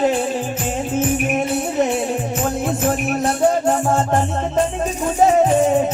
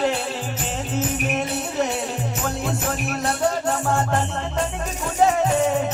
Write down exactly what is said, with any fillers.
Sori laga nama tanik tanik kude